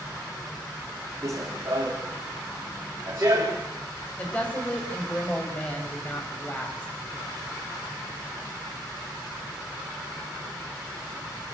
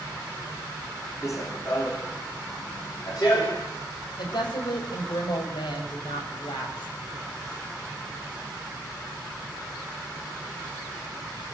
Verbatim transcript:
Desapuntado. ¿Anciano? A desolate and grim old man did not last.